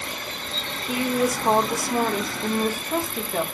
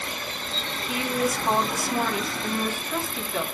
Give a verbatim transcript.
He was called the smartest and most trusty fellow